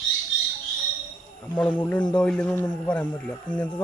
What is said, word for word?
മുളക് കൂടുതൽ ഉണ്ടോ ഇല്ലെന്നൊന്നും നമുക്ക് പറയാൻ പറ്റില്ല. അപ്പം ഇങ്ങനത്തെ